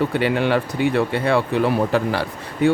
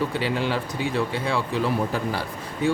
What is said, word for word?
Cranial nerve three जो कि है ऑक्यूलोमोटर नर्व।